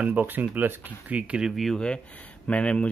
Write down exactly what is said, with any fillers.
Unboxing plus की quick review है। मैंने मुझे